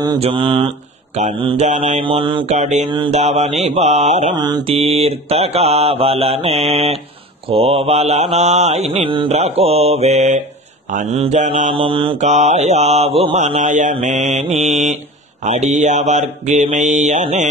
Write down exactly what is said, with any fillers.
கஞ்சனை முன் கடிந்தவனி பாரம் தீர்த்த காவலனே கோவலனாய் நின்ற கோவே அஞ்சனமும் காயாவு மனயமே நீ அடியவர்க்கு மெய்யனே